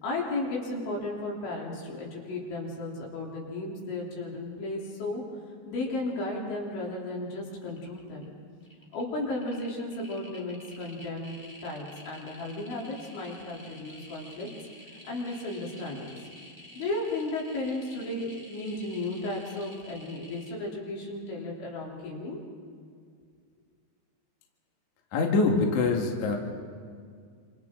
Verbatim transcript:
I think it's important for parents to educate themselves about the games their children play so they can guide them rather than just control them. Open conversations about limits, content, types, and the healthy habits might help reduce conflicts and misunderstandings. Do you think that parents today need new types of edu- digital education tailored around gaming? I do because uh,